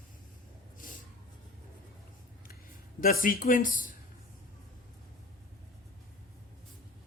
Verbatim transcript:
The sequence